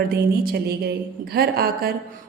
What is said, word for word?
देने चले गए। घर आकर